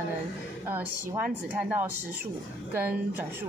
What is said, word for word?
可能呃喜欢只看到时数跟转述。